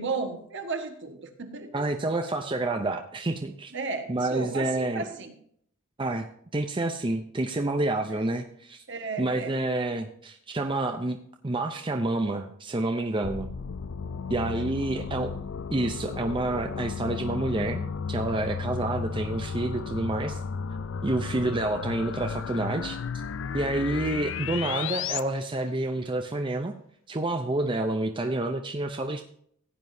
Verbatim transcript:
Bom, eu gosto de tudo. Ah, então é fácil de agradar. É, sou Mas facinho, é. facinho. Ah, tem que ser assim, tem que ser maleável, né? Mas É, é. é. Chama M- Máfia Mama, se eu não me engano. E aí é um- isso, é uma a história de uma mulher que ela é casada, tem um filho e tudo mais. E o filho dela tá indo pra faculdade. E aí, do nada, ela recebe um telefonema que o avô dela, um italiano, tinha falecido.